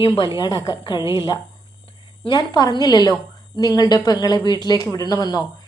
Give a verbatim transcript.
ഇനിയും ബലിയാടാക്കാൻ കഴിയില്ല. ഞാൻ പറഞ്ഞില്ലല്ലോ നിങ്ങളുടെ പെങ്ങളെ വീട്ടിലേക്ക് വിടണമെന്നോ.